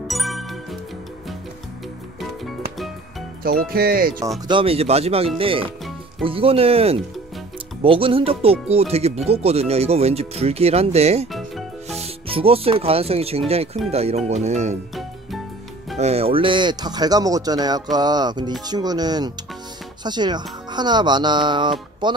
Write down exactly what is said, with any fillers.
자, 오케이. 아, 그 다음에 이제 마지막인데, 어, 이거는 먹은 흔적도 없고 되게 무겁거든요. 이건 왠지 불길한데 죽었을 가능성이 굉장히 큽니다. 이런 거는. 네, 원래 다 갉아먹었잖아요 아까. 근데 이 친구는 사실 하나 마나 뻔한